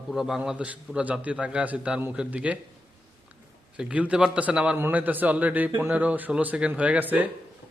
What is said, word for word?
পুরো বাংলাদেশ পুরো জাতি তাকায় আছে তার মুখের দিকে। সে গিলতে পারতেছে না, আমার মনে হইতেছে অলরেডি পনেরো ষোলো সেকেন্ড হয়ে গেছে।